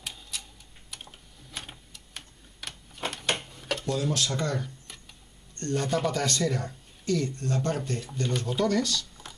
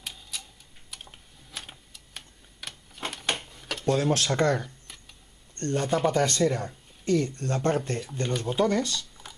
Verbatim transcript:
podemos sacar la tapa trasera y la parte de los botones,